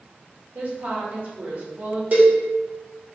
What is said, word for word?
His pockets were as full of